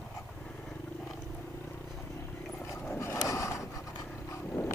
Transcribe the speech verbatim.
(no speech)